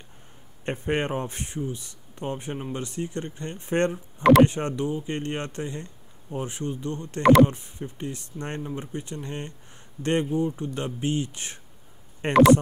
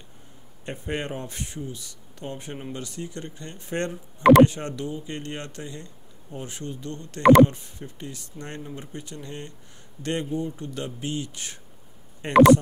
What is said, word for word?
A pair of shoes, तो option number C correct है। Fair हमेशा दो के लिए आते हैं और शूज़ दो होते हैं। और फिफ्टी नाइन नंबर क्वेश्चन है, दे go to the beach and